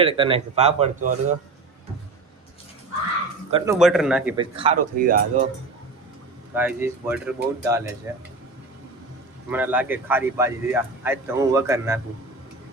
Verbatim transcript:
કને પાપડ ચોર તો કેટલું બટર નાખી પછી ખારું થઈ જાય તો ગાઈસ બટર બહુ ચાલે છે મને લાગે ખારી બાજી આજ તો હું વઘાર નાખું